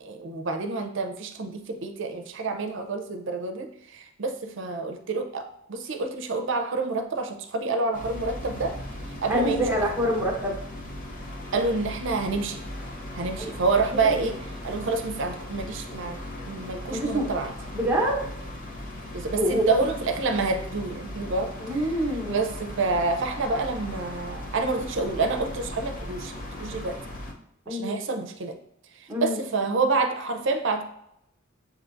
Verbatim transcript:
وبعدين هو انت مفيش تنظيف في البيت يعني، مفيش حاجه اعملها خالص للدرجه دي. بس فقلت له بصي، قلت مش هقول بقى على حوار المرتب عشان صحابي قالوا على حوار المرتب ده قبل ما قال ازاي يمشوا. على حوار المرتب؟ قالوا ان احنا هنمشي هنمشي فهو راح بقى ايه، قالوا خلاص مش ماليش مع- مالكوش مرتب عادي. بجد؟ بس بس اداهولهم في الاخر لما هدوه. مم. بس ف... فاحنا بقى لما انا ما رضيتش اقول، انا قلت لاصحابي ما تقولوش ما تقولوش دلوقتي عشان مم. هيحصل مشكله. بس مم. فهو بعد حرفيا بعد